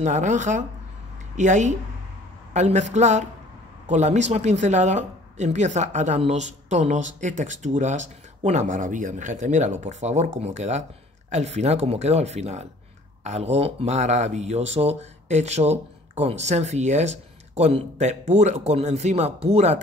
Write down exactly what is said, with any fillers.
naranja, y ahí, al mezclar con la misma pincelada, empieza a darnos tonos y texturas. Una maravilla, mi gente. Míralo, por favor, cómo queda al final, cómo quedó al final. Algo maravilloso, hecho con sencillez, con, pura, con encima pura